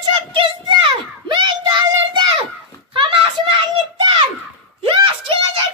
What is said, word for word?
cho'kkizdi, ming dollardi. Hammasi mangitdan. Yosh kelajak